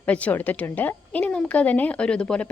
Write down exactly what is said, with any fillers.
വെച്ച് കൊടുത്തിട്ടുണ്ട്. ഇനി നമുക്ക് അതിനെ ഒരു ഇതുപോലെ